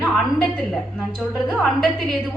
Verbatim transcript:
அண்டத்துல நான் சொல்றது அண்டத்தில் எதுவும்